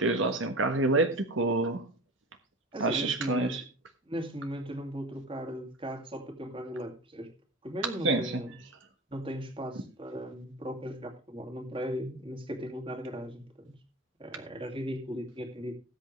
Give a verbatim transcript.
Eu já sei um carro elétrico ou achas que não és? Neste momento eu não vou trocar de carro só para ter um carro elétrico, percebes? Primeiro não, sim, tenho, sim. não tenho espaço para, para o carregar porque eu moro num prédio e nem sequer tenho lugar de garagem, portanto era ridículo e tinha que ir